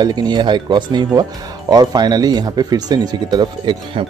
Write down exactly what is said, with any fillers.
लेकिन ये high cross नहीं हुआ और फाइनली यहाँ पे फिर से नीचे की तरफ एक